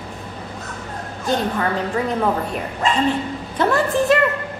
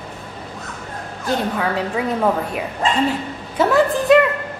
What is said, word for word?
Get him, Harmon. Bring him over here. Come on. Come on, Caesar.